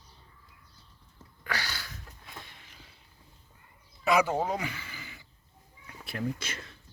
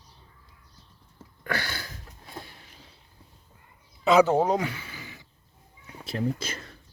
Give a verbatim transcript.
Hadi oğlum. Kemik.